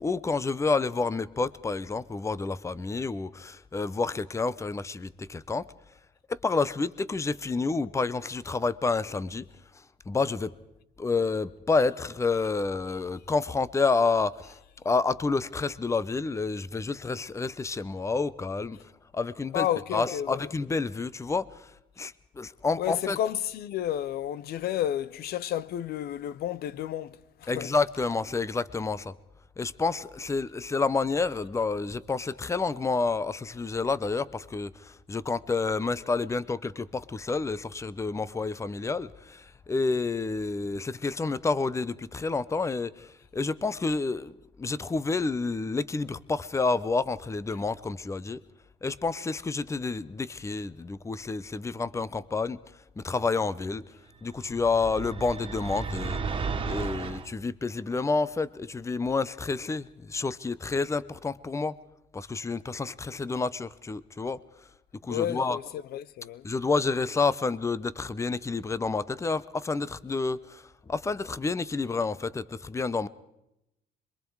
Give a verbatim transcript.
Ou quand je veux aller voir mes potes, par exemple, ou voir de la famille, ou euh, voir quelqu'un, ou faire une activité quelconque. Et par la suite, dès que j'ai fini, ou par exemple si je travaille pas un samedi, bah je vais euh, pas être euh, confronté à, à, à tout le stress de la ville. Et je vais juste res- rester chez moi, au calme, avec une belle Ah, ok, ok, terrasse, ouais. avec une belle vue, tu vois. En, Ouais, en c'est fait, comme si, euh, on dirait, euh, tu cherches un peu le, le bon des deux mondes. exactement, c'est exactement ça. Et je pense c'est c'est la manière dont- j'ai pensé très longuement à, à ce sujet-là d'ailleurs parce que je compte euh, m'installer bientôt quelque part tout seul et sortir de mon foyer familial. Et cette question me taraudait depuis très longtemps et et je pense que j'ai trouvé l'équilibre parfait à avoir entre les deux mondes comme tu as dit. Et je pense que c'est ce que je t'ai dé- décrit. Du coup, c'est c'est vivre un peu en campagne, mais travailler en ville. Du coup, tu as le banc des deux mondes et, et tu vis paisiblement en fait, et tu vis moins stressé, chose qui est très importante pour moi, parce que je suis une personne stressée de nature, tu, tu vois. Du coup, je Ouais, ouais, dois, c'est vrai, c'est vrai. je dois gérer ça afin de d'être bien équilibré dans ma tête et af- afin d'être de, afin d'être bien équilibré en fait, et d'être bien dans